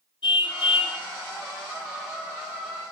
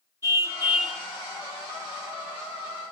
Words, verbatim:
(no speech)